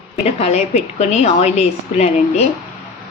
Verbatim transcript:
మీద కళాయి పెట్టుకొని ఆయిల్ వేసుకున్నానండి.